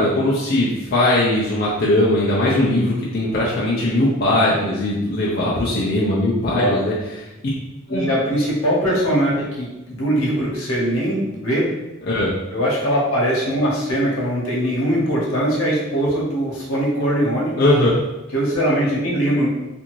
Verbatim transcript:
Quando se faz uma trama, ainda mais um livro que tem praticamente mil páginas e levar para o cinema mil páginas, né? E, e a principal personagem que, do livro que você nem vê, é. eu acho que ela aparece numa cena que ela não tem nenhuma importância, é a esposa do Sonny Corleone, uhum. que eu sinceramente nem lembro